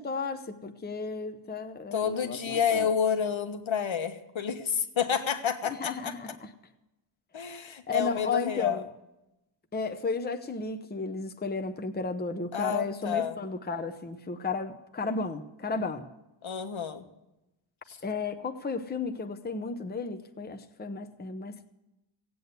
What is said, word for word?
torce, porque tá, o Todo negócio não dia eu torce. orando pra Hércules. É, É o não, ó, medo então, real. é, foi o Jet Li que eles escolheram pro imperador, e o cara, eu Ah, sou tá. meio fã do cara, assim, o cara, cara bom, cara bom. Aham. É, qual que foi o filme que eu gostei muito dele? Que foi, acho que foi o mais, é, mais